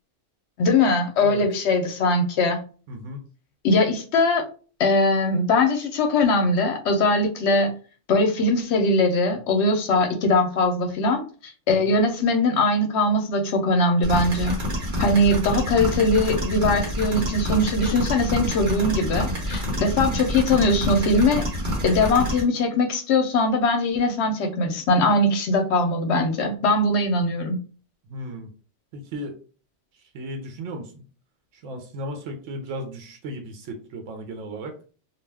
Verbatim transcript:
Değil mi? Öyle bir Evet. şeydi sanki. Hı hı. Ya işte e, bence şu çok önemli. Özellikle böyle film serileri oluyorsa ikiden fazla filan Hı e, hı. yönetmeninin aynı kalması da çok önemli bence. Hani daha kaliteli bir versiyon için sonuçta düşünsene senin çocuğun gibi. Ve sen çok iyi tanıyorsun o filmi. E, devam filmi çekmek istiyorsan da bence yine sen çekmelisin. Hani aynı kişide kalmalı bence. Ben buna inanıyorum. Hmm. Peki şeyi düşünüyor musun? Şu an sinema sektörü biraz düşüşte gibi hissettiriyor bana genel olarak.